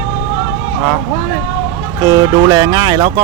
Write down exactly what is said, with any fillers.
คือดูแลง่ายแล้วก็